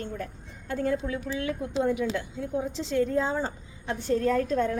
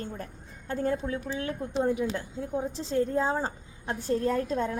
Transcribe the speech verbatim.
കൂടെ അതിങ്ങനെ പുള്ളി പുള്ളി കുത്തു വന്നിട്ടുണ്ട്. ഇനി കുറച്ച് ശരിയാവണം, അത് ശരിയായിട്ട് വരണം.